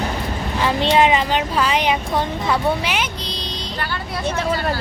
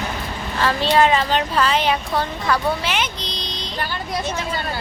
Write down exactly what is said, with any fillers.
আমি আর আমার ভাই এখন খাবো ম্যাগি।